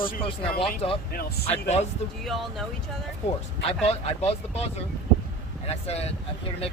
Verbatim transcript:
first person that walked up. I buzzed the. Do you all know each other? Of course. I buzz. I buzzed the buzzer, and I said, "I'm here to make."